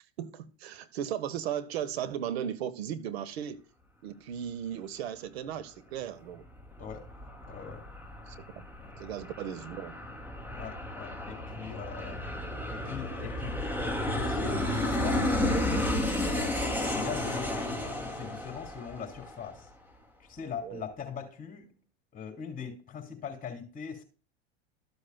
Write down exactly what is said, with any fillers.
C'est ça, parce que ça, tu as, ça demande un effort physique de marcher. Et puis aussi à un certain âge, c'est clair. Donc, ouais. ouais. C'est pas, c'est pas, c'est pas des humains. Ouais, ouais. Et puis, euh, et puis, et puis, c'est différent selon la surface. Tu sais, la, la terre battue, euh, une des principales qualités,